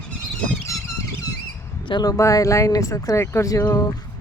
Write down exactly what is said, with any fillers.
ચલો by, લાઈકને subscribe કરજો.